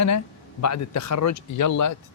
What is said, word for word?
أنا بعد التخرج يلا